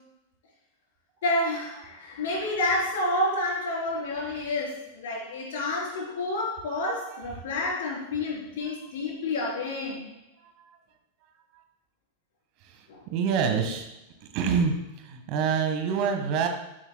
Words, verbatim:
Then maybe that's all time travel really is, like a chance to po- pause, reflect, and feel things deeply again. Yes, uh, you are right.